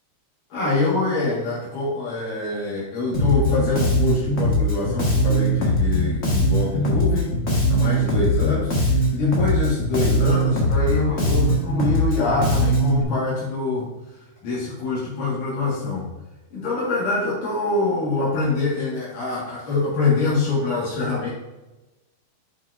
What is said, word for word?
Ah, eu, é, da- vou, é, eu estou fazendo um curso de pós-graduação que eu falei de, de- que envolve nuvem há mais de dois anos. E depois desses dois anos, aí eu vou incluir o I A também como parte do, desse curso de pós-graduação. Então, na verdade, eu estou aprendendo, é, a- a- aprendendo sobre as ferramentas